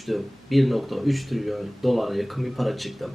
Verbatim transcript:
bir nokta üç trilyon dolara yakın bir para çıktı.